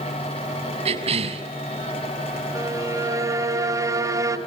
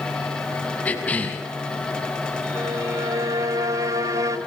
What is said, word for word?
(no speech)